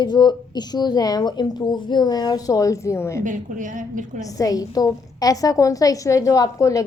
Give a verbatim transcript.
जो इश्यूज हैं वो इम्प्रूव भी हुए हैं और सॉल्व भी हुए हैं। बिल्कुल यार, बिल्कुल सही। तो ऐसा कौन सा इशू है जो आपको लग